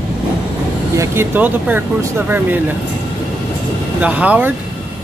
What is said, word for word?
E aqui todo o percurso da Vermelha, da Howard